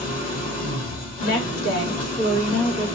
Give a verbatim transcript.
Next day, Florina was